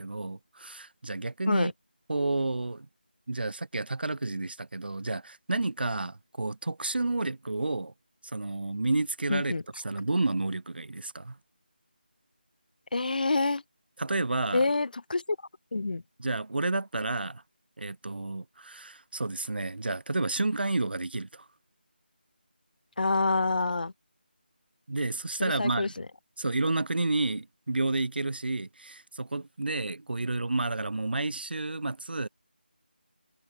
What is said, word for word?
けど、じゃあ逆はい。に、こう、じゃあさっきは宝くじでしたけど、じゃあ何か、こう、特殊能力を、その、身につけられるうんうん。としたらどんな能力がいいですか？ええ、例えば、ええ、特殊なうんうん。じゃあ俺だったら、えっと、そうですね、じゃあ例えば瞬間移動ができると。ああ、で、そしそれたら、まあ、最高ですね。そう、いろんな国に秒で行けるし、そこで、こういろいろ、まあだからもう毎週末